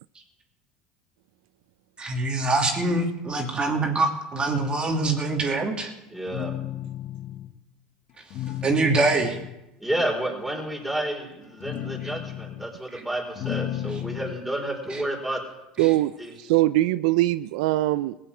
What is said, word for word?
He's asking like when the go- when the world is going to end. Yeah. When you die. Yeah, when, when we die, then the judgment. That's what the Bible says. So we have don't have to worry about. So, so do you believe? Um,